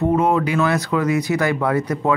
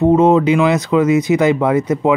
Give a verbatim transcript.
পুরো ডিনয়েজ করে দিয়েছি, তাই বাড়িতে পরে